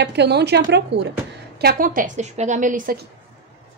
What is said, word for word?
É porque eu não tinha procura. O que acontece? Deixa eu pegar a Melissa aqui.